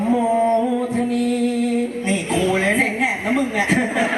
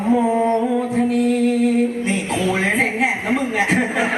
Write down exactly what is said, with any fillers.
โมทนีนี่ครูเลยเนี่ยแง่แล้วมึงอ่ะ